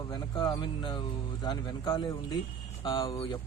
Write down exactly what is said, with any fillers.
వెనక I mean దాని వెనకాలే ఉండి